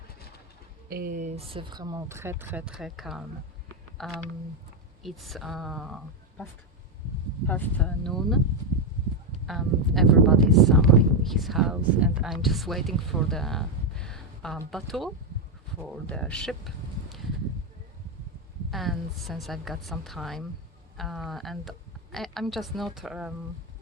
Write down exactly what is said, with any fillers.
et c'est vraiment très très très calme. Um, it's uh, past, past uh, noon. Um, everybody's um, in his house, and I'm just waiting for the uh, bateau, for the ship. And since I've got some time, uh, and I, I'm just not um,